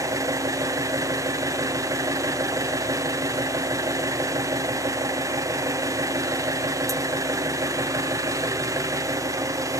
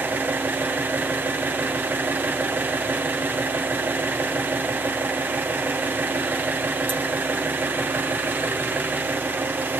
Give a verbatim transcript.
(no speech)